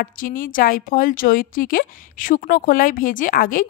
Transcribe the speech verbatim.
দারচিনি, জায়ফল, জয়িত্রীকে শুকনো খোলায় ভেজে আগে